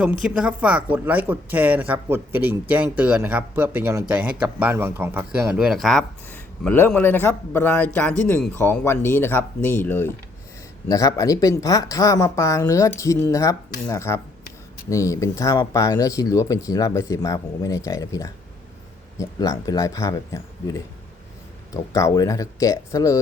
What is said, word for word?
ชมคลิปนะครับฝากกดไลค์กดแชร์นะครับกดกระดิ่งแจ้งเตือนนะครับเพื่อเป็นกำลังใจให้กับบ้านวังทองพระเครื่องกันด้วยนะครับมาเริ่มกันเลยนะครับรายการที่หนึ่งของวันนี้นะครับนี่เลยนะครับอันนี้เป็นพระท่ามะปางเนื้อชินนะครับนะครับนี่เป็นท่ามะปางเนื้อชินหรือว่าเป็นชินราชใบเสมาผมก็ไม่แน่ใจนะพี่นะเนี่ยหลังเป็นลายผ้าแบบเนี้ยดูดิเก่าๆเลยนะถ้าแกะซะเลย